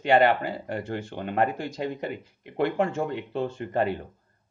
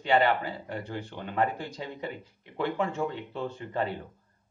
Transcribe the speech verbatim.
ત્યારે આપણે જોઈશું. અને મારી તો ઈચ્છા એવી ખરી કે કોઈ પણ જોબ એક તો સ્વીકારી લો.